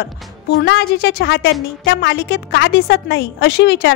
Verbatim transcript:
पूर्णा आजीच्या चाहत्यांनी त्या मालिकेत का दिसत नाही अशी विचार